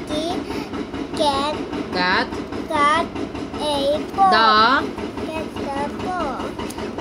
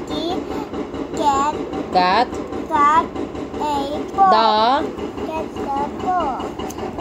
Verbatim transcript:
Cat. Cat. Cat. A ball. The. That's the ball.